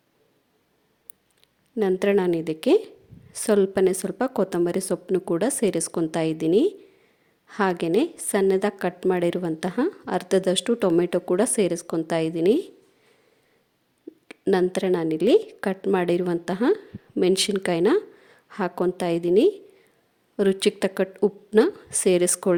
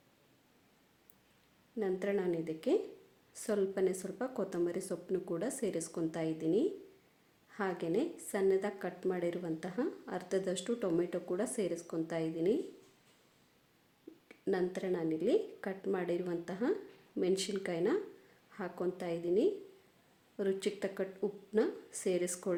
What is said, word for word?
ನಂತರ ನಾನು ಇದಕ್ಕೆ ಸ್ವಲ್ಪನೇ ಸ್ವಲ್ಪ ಕೊತ್ತಂಬರಿ ಸೊಪ್ಪನ್ನು ಕೂಡ ಸೇರಿಸ್ಕೊತಾ ಇದ್ದೀನಿ. ಹಾಗೆಯೇ ಸಣ್ಣದಾಗಿ ಕಟ್ ಮಾಡಿರುವಂತಹ ಅರ್ಧದಷ್ಟು ಟೊಮೆಟೊ ಕೂಡ ಸೇರಿಸ್ಕೊತಾ ಇದ್ದೀನಿ. ನಂತರ ನಾನಿಲ್ಲಿ ಕಟ್ ಮಾಡಿರುವಂತಹ ಮೆಣಸಿನ್ಕಾಯಿನ ಹಾಕ್ಕೊತಾ ಇದ್ದೀನಿ. ರುಚಿಗೆ ತಕ್ಕಟ್ಟು ಉಪ್ಪನ್ನ ಸೇರಿಸ್ಕೊಳ್ಳಿ.